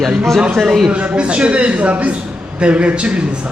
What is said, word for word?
Yani yüz elli T L iyi. Biz şey değiliz ya, biz devletçi bir insan.